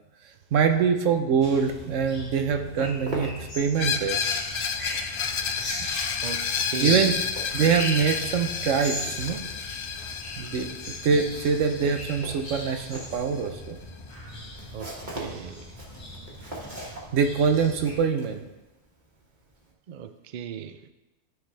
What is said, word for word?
Might be for gold, and they have done many experiments there. Even Okay. they have made some tribes, you know. They, they say that they have some supernatural power also. Okay. They call them superhuman. Okay.